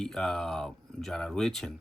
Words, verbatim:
যারা রয়েছেন